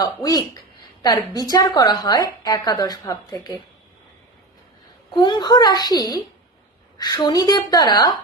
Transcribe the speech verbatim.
Week তার বিচার করা হয় একাদশ ভাব থেকে। কুম্ভ রাশি শনিদেব দ্বারা